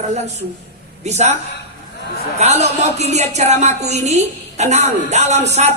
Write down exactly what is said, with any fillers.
langsung. Bisa? Bisa. Kalau mau lihat ceramaku ini, tenang, dalam satu